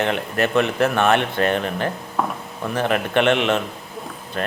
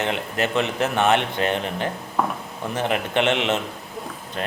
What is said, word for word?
ഇതേപോലത്തെ നാല് ട്രേകളുണ്ട്. ഒന്ന് റെഡ് കളറിലുള്ള ട്രേ,